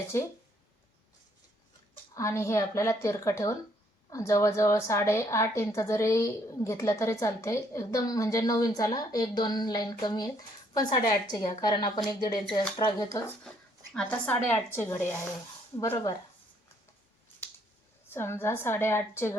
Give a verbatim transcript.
आणि हे आपल्याला तिरकं ठेवून जवळजवळ साडेआठ इंच जरी घेतलं तरी चालते. एकदम म्हणजे नऊ इंचाला एक दोन लाईन कमी आहेत, पण साडेआठचे घ्या कारण आपण एक दीड इंच एक्स्ट्रा घेतोच. आता साडेआठचे घडे आहे बरोबर. समजा साडेआठचे